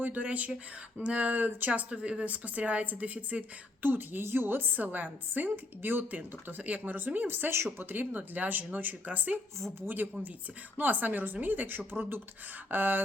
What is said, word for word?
До речі, часто спостерігається дефіцит. Тут є йод, селен, цинк, біотин. Тобто, як ми розуміємо, все, що потрібно для жіночої краси в будь-якому віці. Ну, а самі розумієте, якщо продукт